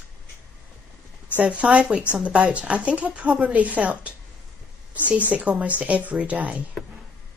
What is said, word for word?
So five weeks on the boat, I think I probably felt seasick almost every day.